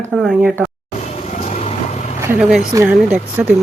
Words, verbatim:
വാങ്ങിയ കേട്ടോ. Hello guys, ഞാൻ ഡെക്സ തിന്നു.